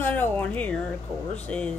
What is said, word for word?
What I want here, of course, is